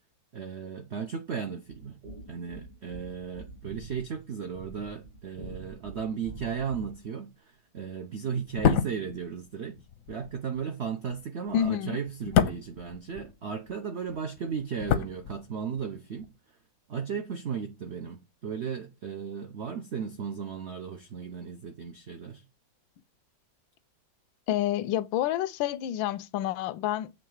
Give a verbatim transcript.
Ee, ben çok beğendim filmi. Hani e, böyle şey çok güzel. Orada e, adam bir hikaye anlatıyor. Ee, biz o hikayeyi seyrediyoruz direkt. Ve hakikaten böyle fantastik ama Hı hı. acayip sürükleyici bence. Arkada da böyle başka bir hikaye dönüyor. Katmanlı da bir film. Acayip hoşuma gitti benim. Böyle e, var mı senin son zamanlarda hoşuna giden izlediğin bir şeyler? Ee, ya bu arada şey diyeceğim sana ben